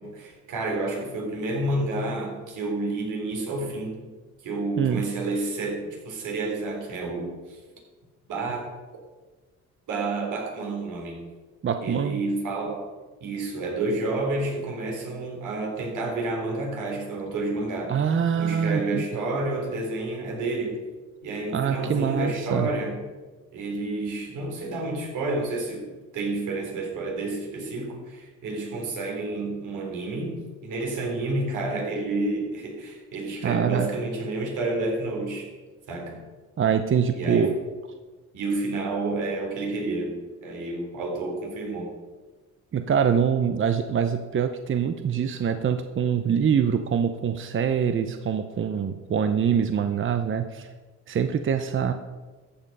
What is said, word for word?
Cara, eu acho que foi o primeiro mangá que eu li do início ao fim, que eu Hum. comecei a ler, sé- tipo, serializar, que é o Ba- Ba- Bakuman, o nome. Bakuman? Ele fala isso, é dois jovens que começam a tentar virar mangakás, que são autores de mangá. Um Ah, escreve a história, outro desenha, é dele. E aí no ah, que finalzinho da massa. história, eles, não sei dar muito spoiler, não sei se tem diferença da história desse específico, eles conseguem um anime, e nesse anime, cara, ele, ele escreve Cara, basicamente a mesma história do Death Note, saca? aí tem E aí, tipo, e o final é o que ele queria. Aí o autor confirmou. cara, não, a gen- mas o pior é que tem muito disso, né? Tanto com livro, como com séries, como com, com animes, mangás, né? Sempre tem essa.